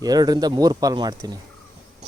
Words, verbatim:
ಎರಡರಿಂದ ಮೂರು ಪಾಲು ಮಾಡ್ತೀನಿ.